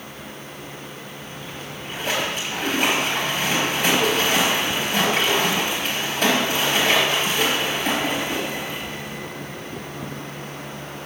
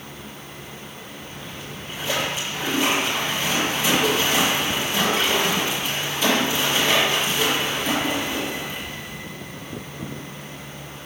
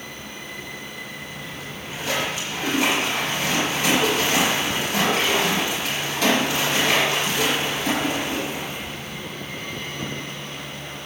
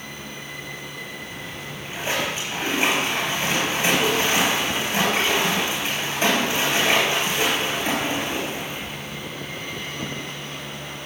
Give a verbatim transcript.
(no speech)